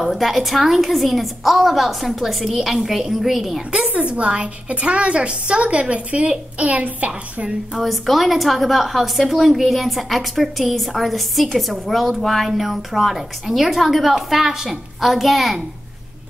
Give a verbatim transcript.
that Italian cuisine is all about simplicity and great ingredients. This is why Italians are so good with food and fashion. I was going to talk about how simple ingredients and expertise are the secrets of worldwide known products. And you're talking about fashion again.